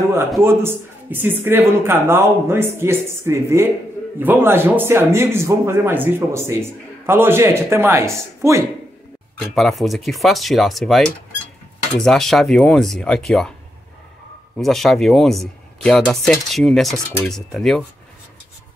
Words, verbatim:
a todos e se inscreva no canal, não esqueça de se inscrever e vamos lá, vamos ser amigos e vamos fazer mais vídeos para vocês. Falou, gente, até mais. Fui! Tem um parafuso aqui fácil de tirar, você vai usar a chave onze, aqui ó, usa a chave onze que ela dá certinho nessas coisas, entendeu?